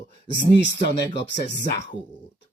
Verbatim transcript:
zniszczonego przez Zachód.